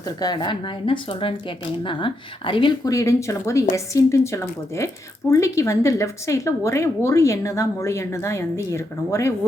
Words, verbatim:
கொடுத்துருக்காடா. நான் என்ன சொல்கிறேன்னு கேட்டிங்கன்னா, அறிவியல் குறியீடுன்னு சொல்லும்போது எஸ்இன்ட்டுன்னு சொல்லும்போது புள்ளிக்கு வந்து லெஃப்ட் சைடில் ஒரே ஒரு எண்ணு தான் முழு எண்ணு தான் வந்து இருக்கணும். ஒரே